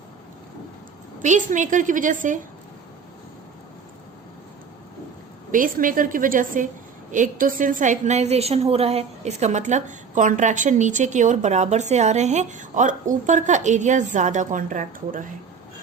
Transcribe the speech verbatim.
Pacemaker की वजह से पेसमेकर की वजह से एक तो सिंक्रोनाइजेशन हो रहा है, इसका मतलब कॉन्ट्रैक्शन नीचे की ओर बराबर से आ रहे हैं और ऊपर का एरिया ज्यादा कॉन्ट्रैक्ट हो रहा है।